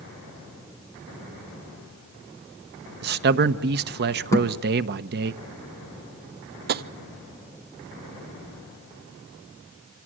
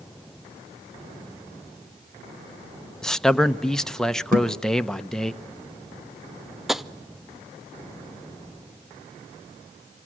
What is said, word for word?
Stubborn beast flesh grows day by day.